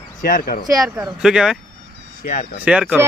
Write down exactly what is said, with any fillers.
share કરો share કરો શું કહેવાય શેર કરો શેર કરો